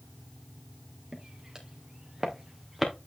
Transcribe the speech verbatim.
(no speech)